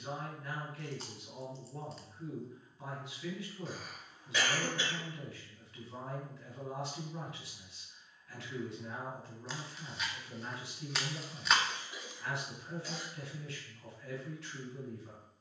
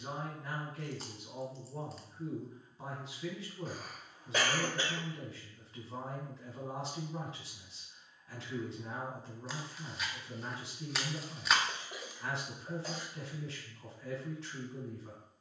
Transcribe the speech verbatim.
eye now gazes on one who, by his finished work, has laid the foundation of divine and everlasting righteousness, and who is now at the right hand of the Majesty on the highest, as the perfect definition of every true believer.